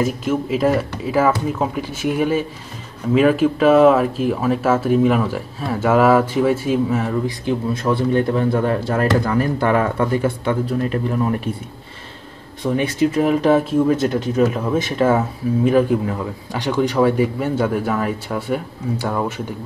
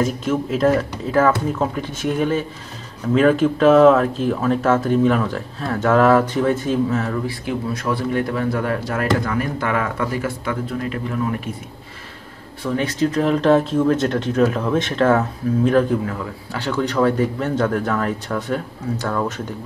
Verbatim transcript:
Magic cube এটা এটা আপনি কমপ্লিটলি শিখে গেলে মিরর কিউবটা আর কি অনেক তাড়াতাড়ি মিলানো যায়। হ্যাঁ, যারা three by three Rubik's cube সহজে মিলাইতে পারেন, যারা যারা এটা জানেন তারা তাদের কাছে তাদের জন্য এটা মিলানো অনেক ইজি। সো নেক্সট টিউটোরিয়ালটা কিউবের যেটা টিউটোরিয়ালটা হবে সেটা মিরর কিউব নিয়ে হবে। আশা করি সবাই দেখবেন, যাদের জানার ইচ্ছা আছে তারা অবশ্যই দেখবেন।